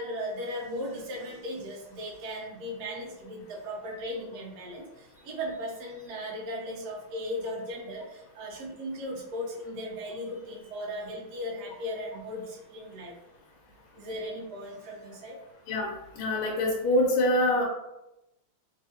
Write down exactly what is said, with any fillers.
uh, there are more disadvantages. They can be managed with the proper training and balance. Even person, uh, regardless of age or gender, uh, should include sports in their daily routine for a healthier, happier, and more disciplined life. Is there any point from your side? Yeah, uh, like the sports. Uh,